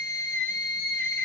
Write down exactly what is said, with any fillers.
(no speech)